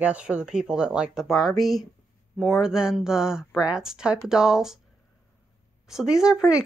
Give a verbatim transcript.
I guess for the people that like the Barbie more than the Bratz type of dolls. So these are pretty